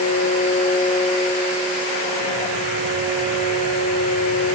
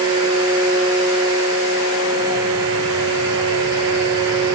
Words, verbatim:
(no speech)